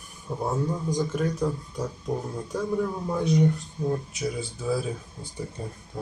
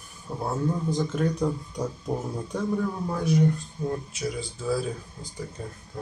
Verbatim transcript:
Ванна закрита, так повна темрява майже, от через двері ось таке.